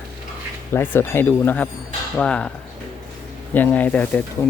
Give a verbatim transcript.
ไลฟ์สดให้ดูนะครับว่ายังไงแต่แต่